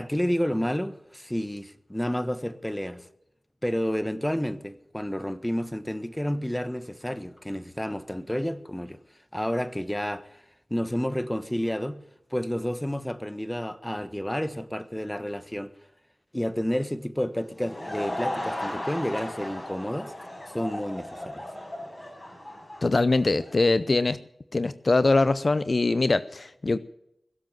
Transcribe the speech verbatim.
¿Qué le digo lo malo? Si nada más va a ser peleas. Pero eventualmente, cuando rompimos, entendí que era un pilar necesario, que necesitábamos tanto ella como yo. Ahora que ya nos hemos reconciliado, pues los dos hemos aprendido a, a llevar esa parte de la relación y a tener ese tipo de pláticas, de pláticas que aunque pueden llegar a ser incómodas, son muy necesarias. Totalmente, te- tienes, tienes toda, toda la razón. Y mira, yo